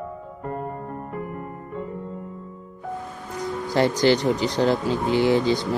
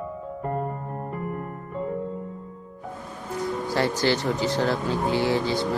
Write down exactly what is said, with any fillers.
side से छोटी सड़क निकली है जिसमें